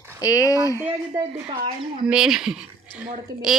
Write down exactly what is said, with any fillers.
ਇਹ ਮੇਰੇ